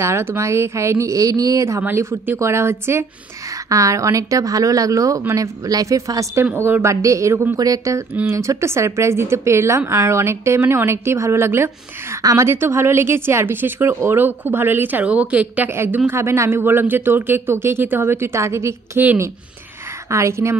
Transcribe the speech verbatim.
তারা তোমাকে খাইনি, এই নিয়ে ধামালি ফুর্তি করা হচ্ছে। আর অনেকটা ভালো লাগলো, মানে লাইফের ফার্স্ট টাইম ওর বার্থডে এরকম করে একটা ছোট্ট সারপ্রাইজ দিতে পেলাম। আর অনেকটাই মানে অনেকটাই ভালো লাগলো, আমাদের তো ভালো লেগেছে আর বিশেষ করে ওরও খুব ভালো লেগেছে। আর ও কেকটা একদম খাবে না, আমি বললাম যে তোর কেক তোকেই খেতে হবে, তুই তাড়াতাড়ি খেয়ে নে। আর এখানে